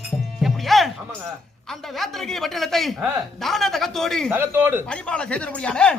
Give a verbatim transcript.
எப்படியா ஆமாங்க அந்த வேத்தனகிரி பட்டணத்தை தான தகத்தோடு தகத்தோடு பரிபாலனை செய்திட முடியாது